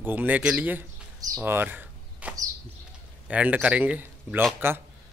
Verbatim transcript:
घूमने के लिए और एंड करेंगे ब्लॉग का।